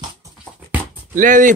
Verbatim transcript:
Le